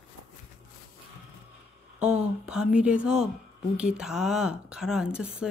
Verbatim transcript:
어, 밤이라서 목이 다 가라앉았어요.